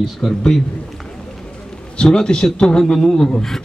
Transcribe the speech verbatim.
скарби, цуратися того минулого,